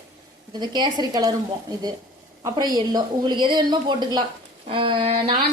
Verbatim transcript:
இது கேசரி கலரும்போம் இது. அப்புறம் எல்லோ, உங்களுக்கு எது வேணுமோ போட்டுக்கலாம். நான்